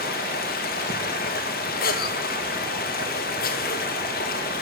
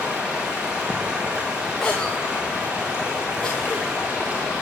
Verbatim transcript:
(no speech)